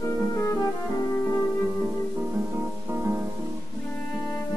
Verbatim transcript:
(no speech)